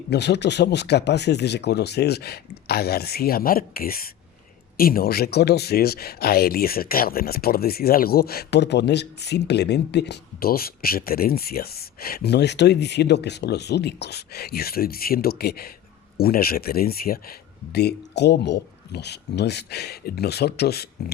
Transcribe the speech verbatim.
Nosotros somos capaces de reconocer a García Márquez y no reconocer a Eliezer Cárdenas, por decir algo, por poner simplemente dos referencias. No estoy diciendo que son los únicos, yo estoy diciendo que una referencia de cómo nos, nos, nosotros